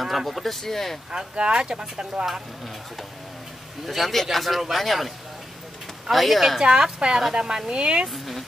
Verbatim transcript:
Terlampau pedes ya? Agak, cuma sedang doang. Hmm, sedang. Terus nanti asli banyak apa nih? Kalau ini kecap supaya rada manis.